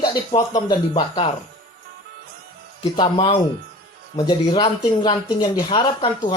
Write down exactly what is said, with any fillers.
tidak dipotong dan dibakar. Kita mau menjadi ranting-ranting yang diharapkan Tuhan